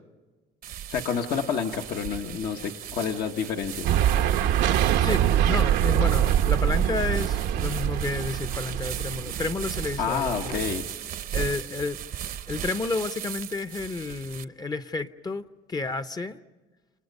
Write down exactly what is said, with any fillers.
O sea, conozco la palanca, pero no, no sé cuáles son las diferencias. Sí, no, eh, bueno, la palanca es lo mismo que decir palanca de trémolo. Trémolo se le dice. Ah, ok. El, el, el trémolo básicamente es el, el efecto que hace